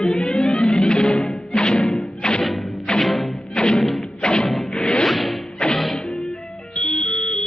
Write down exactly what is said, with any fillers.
(no speech)